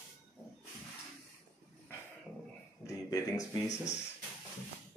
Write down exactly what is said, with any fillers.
the bathing spaces.